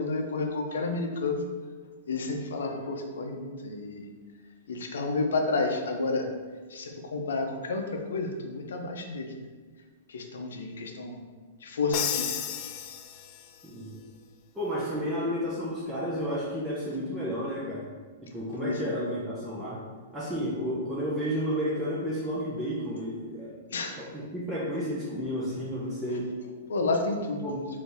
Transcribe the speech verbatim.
Quando eu ia correr qualquer americano, ele sempre falava, pô, você corre muito. E, e eles ficavam meio pra trás. Agora, se você for comparar qualquer outra coisa, eu tô muito abaixo dele. Questão de, questão de força física. Pô, mas também a alimentação dos caras eu acho que deve ser muito melhor, né, cara? Tipo, como é que é a alimentação lá? Assim, quando eu vejo no americano, eu penso logo em bacon. Com que frequência eles comiam assim, eu não sei. Pô, lá tem tudo.